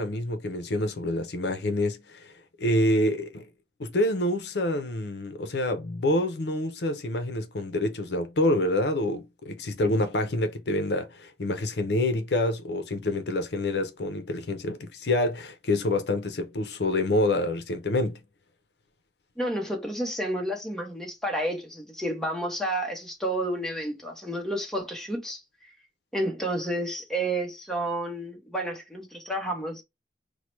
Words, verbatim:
mismo que mencionas sobre las imágenes, eh, ustedes no usan, o sea, vos no usas imágenes con derechos de autor, ¿verdad? ¿O existe alguna página que te venda imágenes genéricas o simplemente las generas con inteligencia artificial, que eso bastante se puso de moda recientemente? No, nosotros hacemos las imágenes para ellos, es decir, vamos a, eso es todo un evento, hacemos los photoshoots, entonces eh, son, bueno, es que nosotros trabajamos